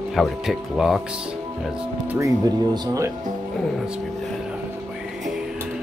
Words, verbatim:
how to pick locks. It has three videos on it. Let's move that out of the way.